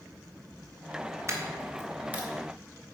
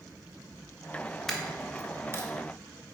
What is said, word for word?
(no speech)